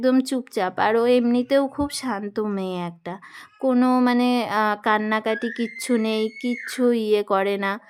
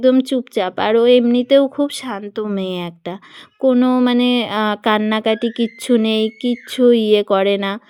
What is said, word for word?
একদম চুপচাপ, আর ও এমনিতেও খুব শান্ত মেয়ে একটা, কোনো মানে কান্নাকাটি কিচ্ছু নেই, কিচ্ছু ইয়ে করে না।